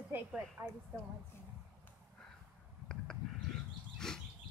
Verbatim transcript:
take, but I just don't want to.